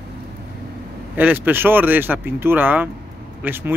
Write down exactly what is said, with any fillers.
El espesor de esta pintura es muy